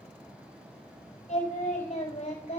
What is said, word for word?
Every